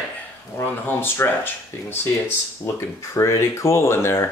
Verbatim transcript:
We're on the home stretch. You can see it's looking pretty cool in there.